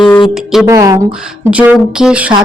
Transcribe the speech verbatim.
এবং যজ্ঞের